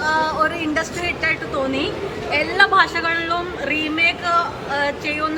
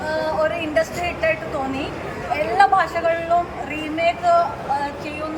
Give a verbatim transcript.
ഒരു ഇൻഡസ്ട്രി ഇട്ടായിട്ട് തോന്നി. എല്ലാ ഭാഷകളിലും റീമേക്ക് ചെയ്യുന്ന